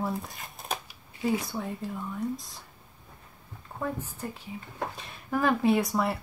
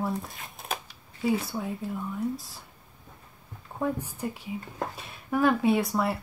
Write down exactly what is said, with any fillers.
want these wavy lines, quite sticky. And let me use my